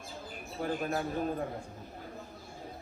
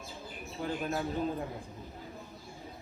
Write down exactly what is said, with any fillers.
পরে ওখানে আমি জমুদার কাছে